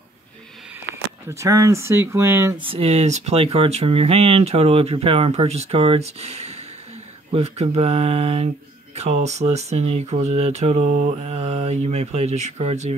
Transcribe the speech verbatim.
The turn sequence is play cards from your hand, total up your power, and purchase cards with combined cost less than equal to that total. Uh, you may play additional cards even